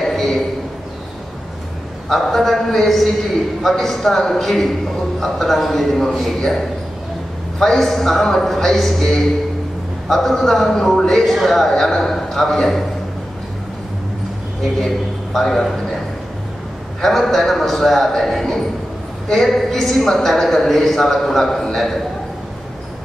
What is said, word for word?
අත්අඩංගුවේ සිටි පාකිස්තානු කිවි අත්අඩංගුවේදීම මිය ෆයිස් අහමද් ෆයිස්ගේ අතුරුදහන් වූ ලේෂයා යන කවියයි. ඒකේ පරිවර්තනය හැමතැනම සොයා බැලීමේ ඒ කිසිම තැනක ලේස සලකුණක් නැත.